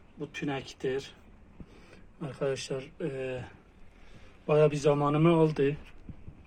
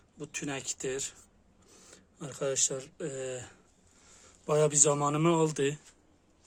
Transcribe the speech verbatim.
Bu tünəkdir. Arkadaşlar e, bayağı bir zamanımı aldı.